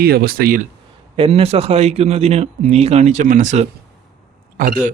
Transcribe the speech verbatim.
ഈ അവസ്ഥയിൽ എന്നെ സഹായിക്കുന്നതിന് നീ കാണിച്ച മനസ്സ് അത്